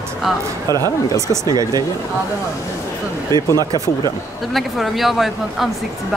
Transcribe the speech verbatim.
Ja. Ja, det här är en ganska snygga grejer. Ja, det har vi. Det är på Nacka Forum. Det är på Nacka Forum. Jag har varit på en ansiktsbehandling